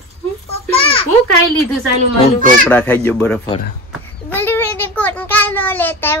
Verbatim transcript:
હું કાઈ લીધું સાનું માનું ટોપરા ખાઈ ગયો બરફ વાળા બોલી મેને કોણ કા નો લેતા